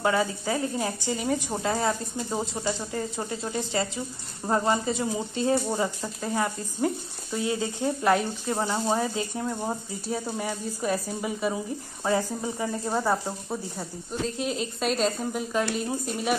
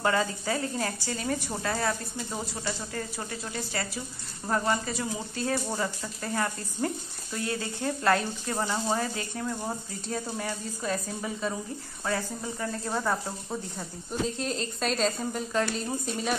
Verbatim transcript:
बड़ा दिखता है, लेकिन एक्चुअली में छोटा है। आप इसमें दो छोटा छोटे छोटे छोटे स्टैचू भगवान के जो मूर्ति है वो रख सकते हैं आप इसमें। तो ये देखिए प्लाईवुड के बना हुआ है, देखने में बहुत प्रीटी है। तो मैं अभी इसको असेंबल करूंगी और असेंबल करने के बाद आप लोगों को दिखाती हूँ। तो देखिए एक साइड असेंबल कर ली हूँ। सिमिलर